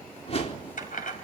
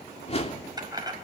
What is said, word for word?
(no speech)